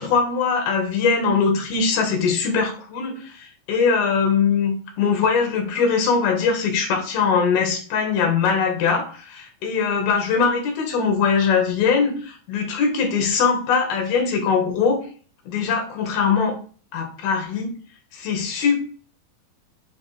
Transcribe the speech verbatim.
trois mois à Vienne en Autriche, ça c'était super cool. Et euh, mon voyage le plus récent, on va dire, c'est que je suis partie en Espagne à Malaga. Et euh, ben, je vais m'arrêter peut-être sur mon voyage à Vienne. Le truc qui était sympa à Vienne, c'est qu'en gros, déjà, contrairement à Paris, c'est super